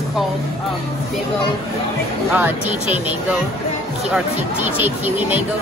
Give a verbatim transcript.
called um, Bigo uh, D J Mango or D J Kiwi Mango.